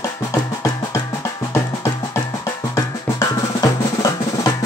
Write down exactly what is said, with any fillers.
(no speech)